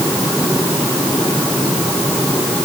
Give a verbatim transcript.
(no speech)